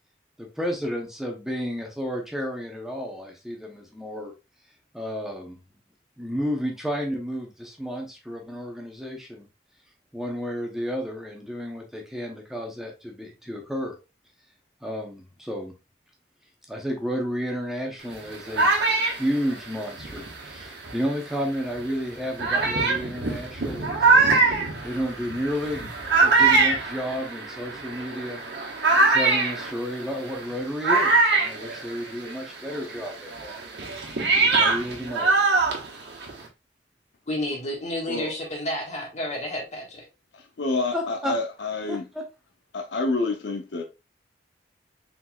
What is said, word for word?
the presidents of being authoritarian at all. I see them as more um, moving, trying to move this monster of an organization one way or the other, and doing what they can to cause that to be to occur. Um, so I think Rotary International is a huge monster. The only comment I really have about Rotary International is they don't do nearly a good enough job in social media telling the story about what Rotary is. I wish they would do a much better job at that. I really do. We need new leadership in that, huh? Go right ahead, Patrick. Well, I, I, I, I, I really think that